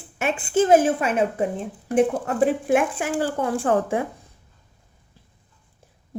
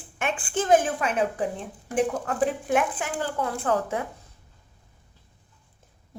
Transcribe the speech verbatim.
X की value find out करनी है। देखो अब रिफ्लेक्स एंगल कौन सा होता है,